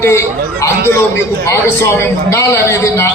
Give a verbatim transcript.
అందులో మీకు భాగస్వామ్యం ఉండాలనేది నా